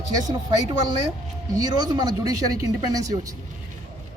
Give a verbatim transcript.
చేసిన ఫైట్ వల్లే ఈరోజు మన జ్యుడిషియరీకి ఇండిపెండెన్సీ వచ్చింది.